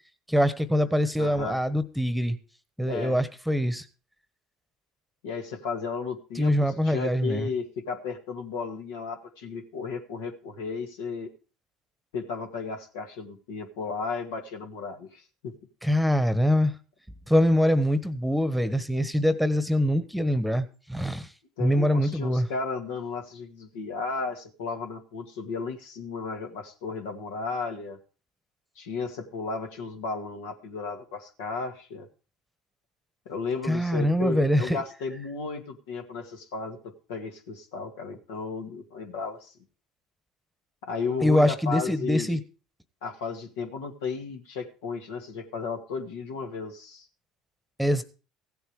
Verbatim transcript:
Que eu acho que é quando apareceu Aham. a, a do tigre. Eu, eu É. acho que foi isso. E aí você fazia ela no Tinha uns tempo, você mapas tinha legais mesmo. que ficar apertando bolinha lá para o tigre correr, correr, correr, e você tentava pegar as caixas do tempo lá e batia na muralha. Caramba, tua memória é muito boa, velho. Assim, esses detalhes assim eu nunca ia lembrar. Teve Memória umas, muito tinha uns boa. caras andando lá, você tinha que desviar, você pulava na ponte, subia lá em cima na- nas torres da muralha. Tinha, você pulava, tinha uns balão lá pendurado com as caixas. Eu lembro disso aí, porque Caramba, eu, velho. eu gastei muito tempo nessas fases para pegar esse cristal, cara. Então eu lembrava assim. Aí o Eu ruim da acho que desse, fase, desse. a fase de tempo não tem checkpoint, né? Você tinha que fazer ela todinha de uma vez.